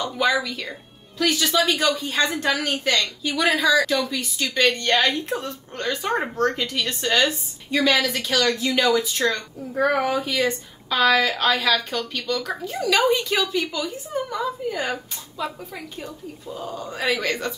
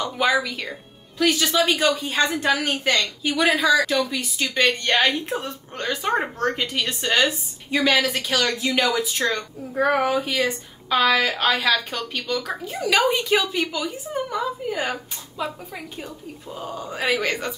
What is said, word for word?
Why are we here? Please just let me go. He hasn't done anything. He wouldn't hurt. Don't be stupid. Yeah, he killed his brother. Sorry to break it to you, sis. Your man is a killer. You know it's true. Girl, he is. I I have killed people. Girl, you know he killed people. He's in the mafia. My boyfriend killed people. Anyways, that's